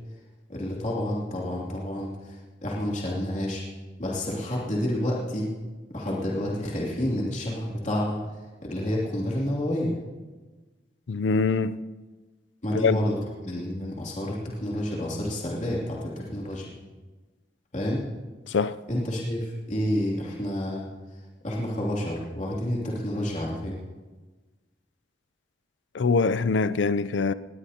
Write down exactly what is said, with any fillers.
اللي طبعًا، طبعًا، طبعًا إحنا ما شالناهاش، بس لحد دلوقتي، لحد دلوقتي خايفين من الشبح بتاعها اللي هي القنبلة النووية. إمم. ما دي بجد. برضه كانت من من آثار التكنولوجيا، الآثار السلبية بتاعة التكنولوجيا، فاهم؟ صح. أنت شايف إيه إحنا إحنا كبشر واخدين التكنولوجيا على فين؟ هو إحنا ك يعني ك